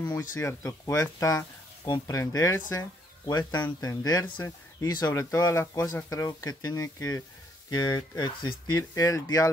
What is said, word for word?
Muy cierto, cuesta comprenderse, cuesta entenderse y sobre todas las cosas creo que tiene que, que existir el diálogo.